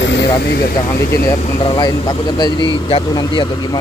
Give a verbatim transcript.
Ini Rami biar jangan licin ya, pengendara lain takutnya tadi jatuh nanti atau gimana.